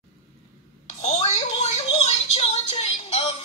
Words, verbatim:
Hoi, hoi, hoi, Georgie. Um,